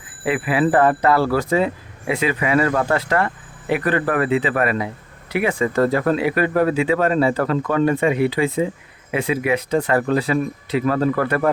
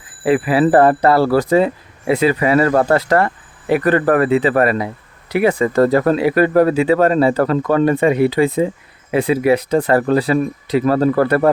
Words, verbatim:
এই ফ্যানটা টাল করছে, এসির ফ্যানের বাতাসটা একুরেটভাবে দিতে পারে নাই। ঠিক আছে, তো যখন একুরেটভাবে দিতে পারে নাই তখন কন্ডেন্সার হিট হয়েছে, এসির গ্যাসটা সার্কুলেশন ঠিক মতন করতে পারে